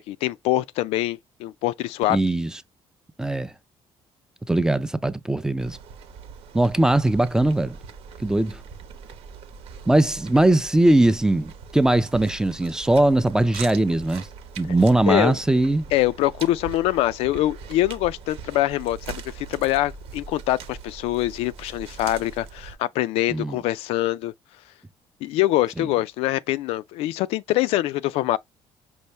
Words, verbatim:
E tem Porto também, tem um Porto de Swap. Isso. É. Eu tô ligado nessa parte do Porto aí mesmo. Nossa, que massa, que bacana, velho. Que doido. Mas, mas e aí, assim, o que mais você tá mexendo, assim? Só nessa parte de engenharia mesmo, né? Mão na massa é, e... É, eu procuro só mão na massa. Eu, eu, e eu não gosto tanto de trabalhar remoto, sabe? Eu prefiro trabalhar em contato com as pessoas, ir pro chão de fábrica, aprendendo, hum. conversando. E, e eu gosto, Sim. eu gosto, não me arrependo não. E só tem três anos que eu tô formado.